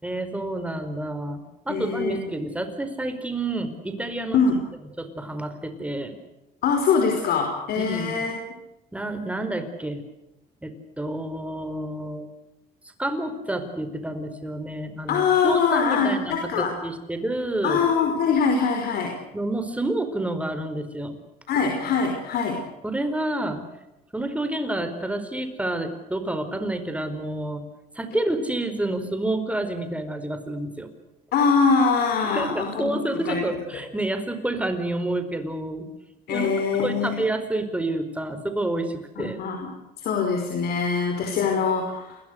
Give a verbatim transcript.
えー、そうなんだ。あと何好きでえす私最近、イタリアのー、うチーズん。にちょっとハマってて、あ、そうですか。うん。えな、なんだっけ。えっと、スカモッツァって言ってたんですよね。あー、の、トースターみたいあー、ななんか、形してあるー、はいはいはいはい。ののスモークのがあるんですよ。はいはいはい。それが、その表現が正しいかどうかわかんないけど、あの、避けるチーズのスモーク味みたいな味がするんですよ。なんかあー、わこうするとちょっとかる。ね、安っぽい感じに思うけど、なんかすごい食べやえすいというか、すごい美味しくー、て。あー、そうですね。私、あの、